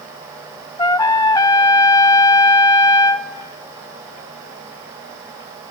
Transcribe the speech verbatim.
(no speech)